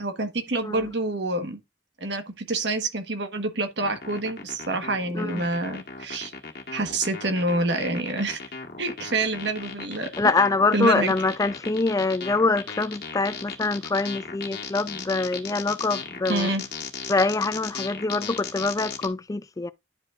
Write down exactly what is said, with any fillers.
هو كان في club إمم. برضه إن أنا computer science كان في برضه club تبع coding، بس الصراحة يعني إمم. ما حسيت إنه لأ يعني كفاية اللي بناخده في ال لأ أنا في برضه المنهج. لمّا كان في جو clubs بتاعة مثلًا pharmacy club ليه علاقة ب إمم. بأي حاجة من الحاجات دي برضه كنت بابعد completely يعني.